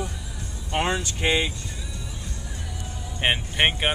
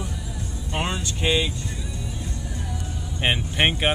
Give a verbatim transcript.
orange cake, and pink